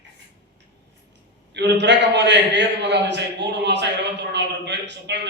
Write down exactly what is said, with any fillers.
இவர் பிறக்கும் போதே கேது மகாதிசை மூணு மாசம் இருபத்தி ஒரு நாள் இருப்பு சுக்கரன்